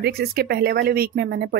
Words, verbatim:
fabrics इसके पहले वाले वीक में मैंने